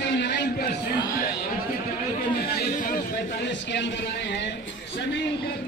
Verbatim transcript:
Nine percent आज के तारीख में पैंतालीस के अंदर आए हैं। जमीन का